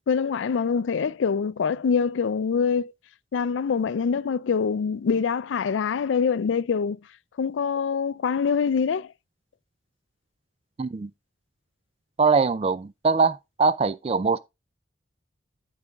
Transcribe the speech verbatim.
Vừa năm ngoái mọi người cũng thấy ấy, kiểu có rất nhiều kiểu người làm trong bộ máy nhà nước mà kiểu bị đào thải ra ấy, về cái vấn đề kiểu không có quan liêu hay gì đấy. Ừ. Có lẽ cũng đúng, tức là tao thấy kiểu một